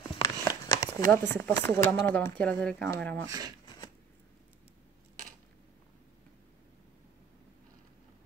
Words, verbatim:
Scusate se passo con la mano davanti alla telecamera, ma